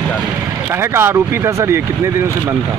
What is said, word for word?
काहे का आरोपित है सर, ये कितने दिनों से बंद था?